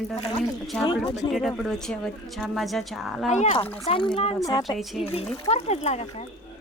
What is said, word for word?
చేపలు పట్టేటప్పుడు వచ్చే మజా చాలా ట్రై చేయండి.